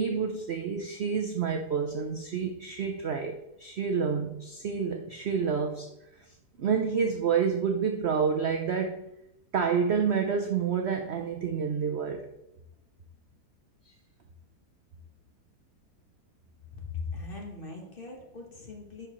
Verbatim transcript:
He would say, "She is my person. She she tried. She learned. She she loves." And his voice would be proud, like that title matters more than anything in the world. And my cat would simply